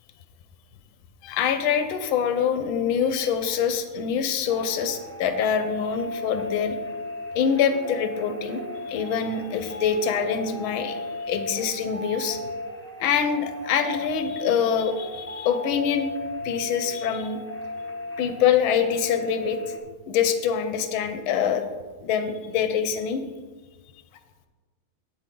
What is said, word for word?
I try to follow news sources, news sources that are known for their in-depth reporting, even if they challenge my existing views. And I'll read uh, opinion pieces from people I disagree with just to understand uh, them their reasoning.